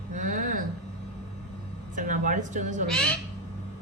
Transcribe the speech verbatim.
சரி நான் படிச்சுட்டு வந்து சொல்றேன்.